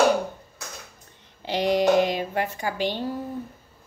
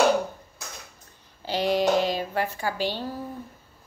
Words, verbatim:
É, vai ficar bem